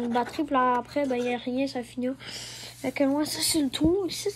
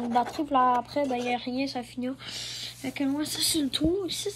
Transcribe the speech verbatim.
Bah triple là, après bah il y a rien, ça finit. Donc moi ça c'est le tout.